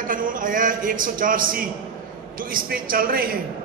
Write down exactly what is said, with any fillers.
कानून आया एक सौ चार सी जो इस पे चल रहे हैं